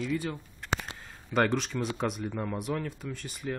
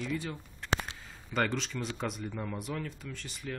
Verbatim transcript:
Не видел. Да, игрушки мы заказывали на Амазоне в том числе.